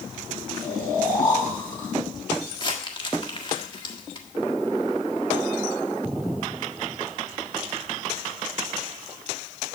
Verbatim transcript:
(no speech)